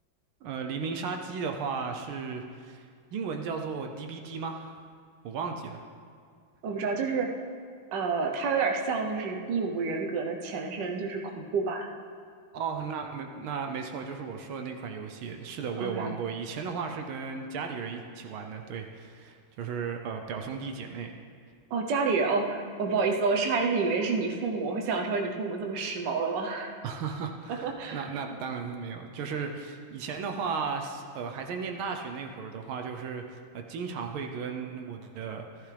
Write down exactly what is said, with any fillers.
呃，黎明杀机的话是英文叫做 D B D 吗？我忘记了。我不知道，就是呃，它有点像就是第五人格的前身，就是恐怖版。哦，那没那没错，就是我说的那款游戏。是的，我有玩 OK，过。以前的话是跟家里人一起玩的，对，就是呃表兄弟姐妹。哦，家里人哦，哦，不好意思，我是还是以为是你父母，我想说你父母这么时髦了吗？那那当然没有，就是以前的话，呃，还在念大学那会儿的话，就是呃，经常会跟我的